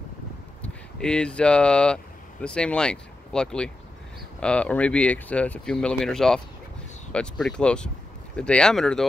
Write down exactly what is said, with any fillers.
is uh, the same length, luckily. Uh, or maybe it's, uh, it's a few millimeters off, but it's pretty close. The diameter, though,